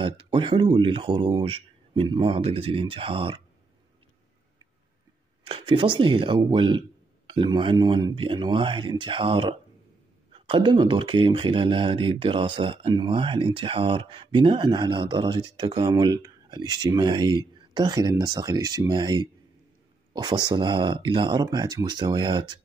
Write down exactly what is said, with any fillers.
والحلول للخروج من معضلة الانتحار. في فصله الأول المعنون بأنواع الانتحار، قدم دوركيم خلال هذه الدراسة أنواع الانتحار بناء على درجة التكامل الاجتماعي داخل النسق الاجتماعي، وفصلها إلى أربعة مستويات